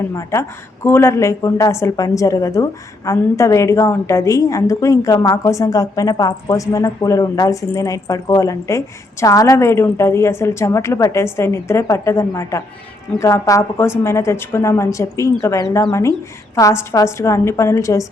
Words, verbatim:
అనమాట. కూలర్ లేకుండా అసలు పని జరగదు, అంత వేడిగా ఉంటుంది. అందుకు ఇంకా మా కోసం కాకపోయినా పాప కోసమైనా కూలర్ ఉండాల్సిందే నైట్ పడుకోవాలంటే. చాలా వేడి ఉంటుంది, అసలు చెమటలు పట్టేస్తాయి, నిద్రే పట్టదనమాట. ఇంకా పాప కోసమైనా తెచ్చుకుందామని చెప్పి ఇంకా వెళ్దామని ఫాస్ట్ ఫాస్ట్గా అన్ని పనులు చేసి